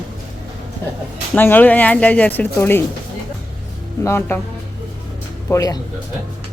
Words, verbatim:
നിങ്ങൾ ഞാനെല്ലാം വിചാരിച്ചെടുത്തോളി നോട്ടം പൊളിയാ.